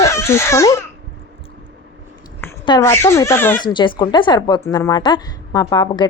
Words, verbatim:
చూసుకొని తర్వాత మిగతా ప్రాసెస్ చేసుకుంటే సరిపోతుంది అనమాట. మా పాప